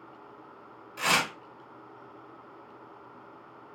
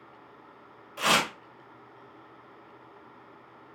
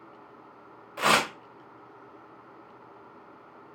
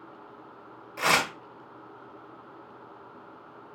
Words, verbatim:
(no speech)